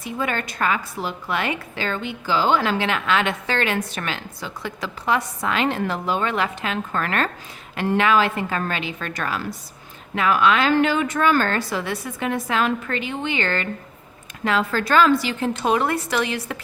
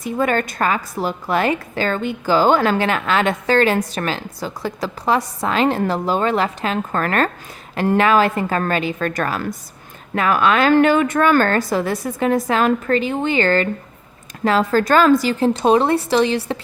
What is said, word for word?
See what our tracks look like. There we go. And I'm going to add a third instrument. So click the plus sign in the lower left-hand corner. And now I think I'm ready for drums. Now I'm no drummer, so this is going to sound pretty weird. Now for drums, you can totally still use the